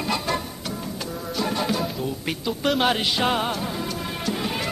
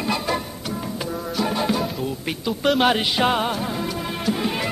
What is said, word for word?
Tupi, tupă mareșal,